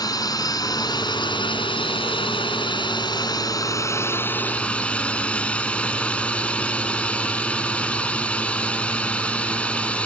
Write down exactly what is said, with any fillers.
(no speech)